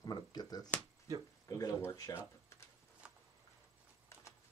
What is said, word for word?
I'm gonna get this. Yep. Go get a workshop.